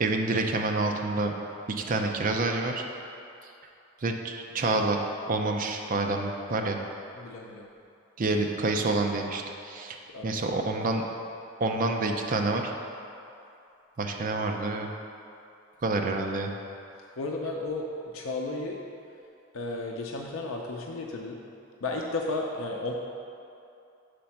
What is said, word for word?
Evin direkt hemen altında iki tane kiraz ağacı var. Bir de çağla olmamış badem var ya. Biliyorum biliyorum. Diğeri kayısı olan değil işte. Neyse Anladım. ondan ondan da iki tane var. Başka ne vardı? Bu kadar herhalde ya. Bu arada ben o Çağla'yı eee, geçen bir tane arkadaşım getirdi. Ben ilk defa yani o